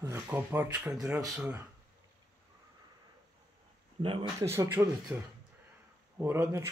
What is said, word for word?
Kopačka dresove. Nemojte se čuditi. U radničkom